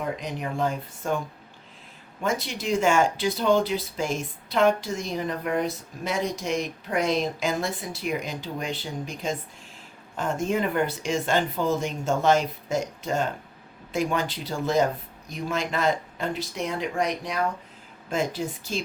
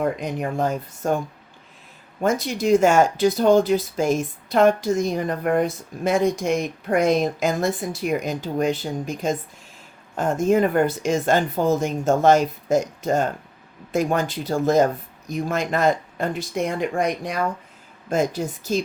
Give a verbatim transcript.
in your life. So once you do that, just hold your space, talk to the universe, meditate, pray, and listen to your intuition, because uh, the universe is unfolding the life that uh, they want you to live. You might not understand it right now, but just keep